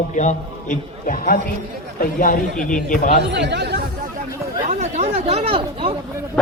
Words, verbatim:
क्या एक बेहतरीन तैयारी की गई इनके बाद